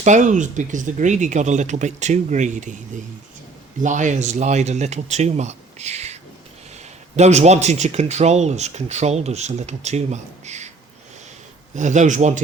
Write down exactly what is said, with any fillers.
exposed because the greedy got a little bit too greedy. The liars lied a little too much. Those wanting to control us controlled us a little too much. Uh, those wanting